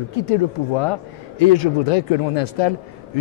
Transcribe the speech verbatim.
quitter le pouvoir et je voudrais que l'on installe